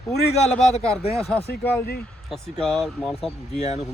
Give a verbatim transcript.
ਪੂਰੀ ਗੱਲਬਾਤ ਕਰਦੇ ਆ। ਸਤਿ ਸ਼੍ਰੀ ਅਕਾਲ ਜੀ। ਸਤਿ ਸ਼੍ਰੀ ਅਕਾਲ ਮਾਨ ਸਾਹਿਬ ਜੀ, ਆਇਆਂ ਨੂੰ